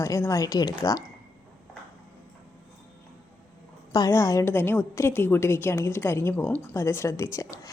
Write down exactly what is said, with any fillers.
ഒന്ന് വഴറ്റിയെടുക്കുക. പഴം ആയതുകൊണ്ട് തന്നെ ഒത്തിരി തീ കൂട്ടി വെക്കുകയാണെങ്കിൽ ഇത് കരിഞ്ഞു പോകും. അപ്പോൾ അത് ശ്രദ്ധിച്ച്